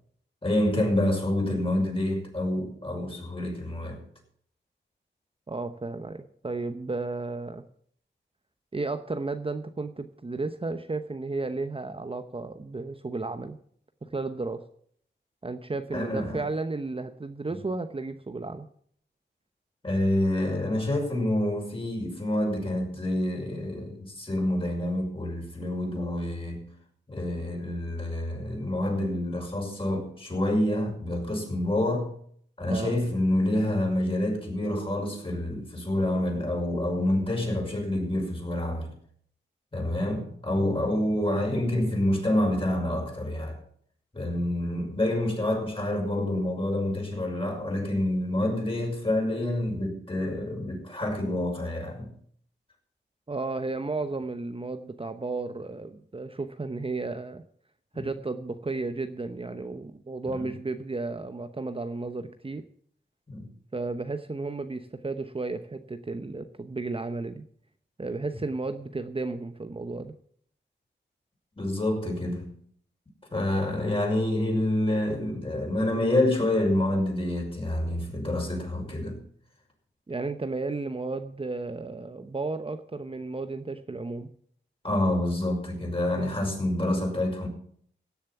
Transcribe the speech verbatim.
أيا كان بقى صعوبة المواد ديت أو أو سهولة المواد. اه فاهم عليك. طيب آه، ايه اكتر مادة انت كنت بتدرسها شايف ان هي ليها علاقة بسوق العمل في خلال الدراسة؟ انت شايف ان ده أنا فعلا اللي هتدرسه هتلاقيه في سوق العمل؟ آه، أنا شايف إنه في في مواد كانت زي الثيرمودايناميك والفلويد والمواد الخاصة شوية بقسم باور. أنا اه شايف إنه ليها مجالات كبيرة خالص في ال- في سوق العمل، أو أو منتشرة بشكل كبير في سوق العمل. تمام، أو أو يمكن في المجتمع بتاعنا أكتر يعني. بل- باقي المجتمعات مش عارف برضو الموضوع ده منتشر ولا لأ، ولكن المواد ديت فعليا بت بتحاكي الواقع يعني. اه هي معظم المواد بتاع باور آه، بشوفها ان هي حاجات تطبيقية جدا يعني، وموضوع مش مم. بيبقى معتمد على النظر كتير. فبحس ان هم بيستفادوا شوية في حتة التطبيق العملي دي. بحس المواد بتخدمهم في الموضوع ده. بالظبط كده. فيعني ال... ال- أنا ميال شوية للمواد ديت يعني في دراستها وكده. يعني انت ميال لمواد آه، باور اكتر من مواد انتاج في العموم؟ اه بالظبط كده، يعني حاسس إن الدراسة بتاعتهم